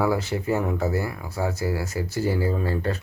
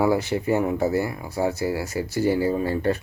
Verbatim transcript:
చాలా షెఫీ అని ఉంటుంది, ఒకసారి సెర్చ్ చేయండి. ఏమైనా ఇంట్రెస్ట్